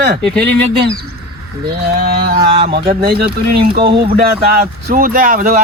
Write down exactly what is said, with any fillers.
એ થેલી મેક દે. લે આ મગજ નહીં જતું રહ્યું એમ કહું બડા. તા શું છે આ બધું?